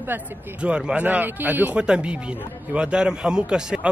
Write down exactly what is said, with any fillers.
جوار معنا ئەبێ خۆتان بیبینن هیوادارم هەموو کەسێ